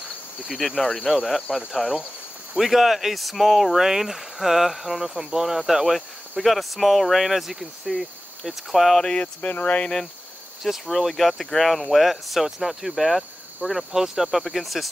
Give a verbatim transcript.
if you didn't already know that by the title. We got a small rain. Uh, I don't know if I'm blown out that way. We got a small rain, as you can see. It's cloudy, it's been raining. Just really got the ground wet, so it's not too bad. We're gonna post up up against this